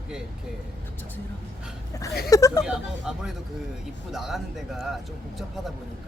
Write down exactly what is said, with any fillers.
이게 이렇게 갑작스러워. 저기 아무, 아무래도 그 입구 나가는 데가 좀 복잡하다 보니까